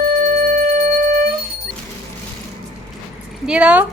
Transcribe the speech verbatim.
দিয়ে দাও।